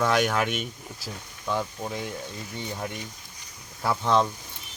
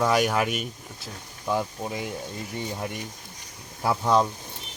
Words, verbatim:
হাড়ি, আচ্ছা, তারপরে এই যে হাড়ি, কাফাল,